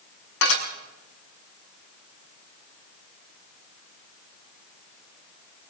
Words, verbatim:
(no speech)